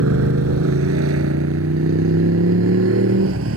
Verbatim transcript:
(no speech)